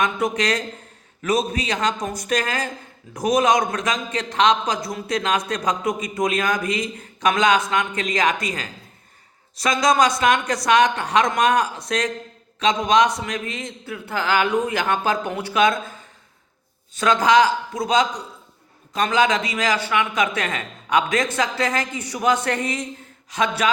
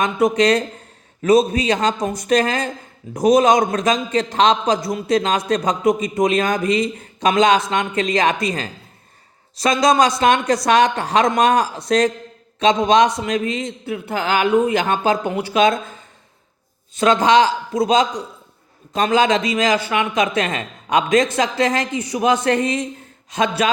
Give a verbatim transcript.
प्रांतों के लोग भी यहाँ पहुँचते हैं। ढोल और मृदंग के थाप पर झूमते नाचते भक्तों की टोलियाँ भी कमला स्नान के लिए आती हैं। संगम स्नान के साथ हर माह से कल्पवास में भी तीर्थयालु यहाँ पर पहुंचकर श्रद्धापूर्वक कमला नदी में स्नान करते हैं। आप देख सकते हैं कि सुबह से ही हजार